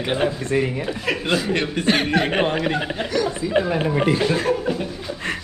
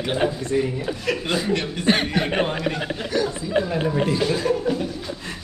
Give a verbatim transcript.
இதெல்லாம் எப்படி செய்றீங்க? இதெல்லாம் எப்படி செய்றீங்க? எங்க வாங்குனீங்க? சீட்டெல்லாம் என்ன மெட்டீரியல்?